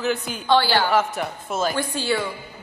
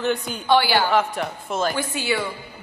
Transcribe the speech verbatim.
We're gonna see oh, yeah. them after for like. We see you.